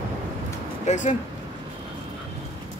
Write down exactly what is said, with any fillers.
Tyson?